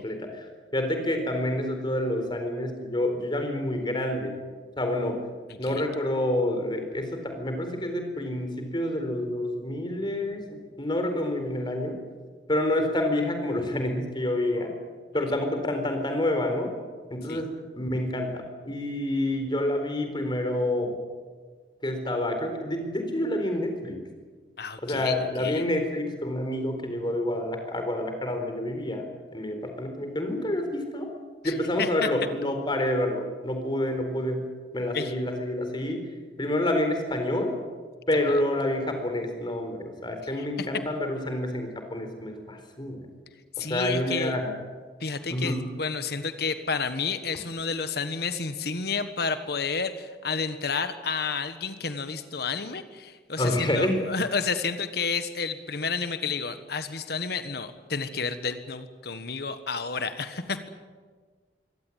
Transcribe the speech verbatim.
Fíjate que también es otro de los animes que yo, yo ya vi muy grande. O sea, bueno, no Ok. recuerdo, de- eso ta- me parece que es de principios de los dos mil, no recuerdo muy bien el año, pero no es tan vieja como los animes que yo veía, pero tampoco tan, tan, tan nueva, ¿no? Sí. Entonces, me encanta. Y yo la vi primero que estaba, creo que, de, de hecho yo la vi en Netflix. Ah, O ok, sea, ok. la vi en Netflix con un amigo que llegó de Guadalajara, a Guadalajara donde yo vivía, en mi departamento. Me dijo, ¿nunca habías visto? Y empezamos a verlo. No paré de verlo. No pude, no pude. Me la seguí, la seguí, la seguí. Primero la vi en español, pero Ajá. luego la vi en japonés. No, hombre. O sea, es que a mí me encantan ver los animes en japonés. Me fascina. O sea, Sí, hay es que una... fíjate que, Ujú. bueno, siento que para mí es uno de los animes insignia para poder adentrar a alguien que no ha visto anime. O sea, Ok. siento, o sea, siento que es el primer anime que le digo, ¿has visto anime? No, tenés que ver Death Note conmigo ahora.